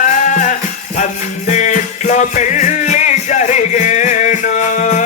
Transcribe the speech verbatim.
అందేట్లో పెళ్ళి జరిగేను.